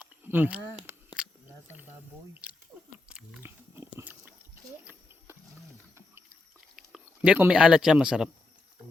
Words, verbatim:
Mm. Ah, lasang baboy. Hindi, kung may alat siya, masarap.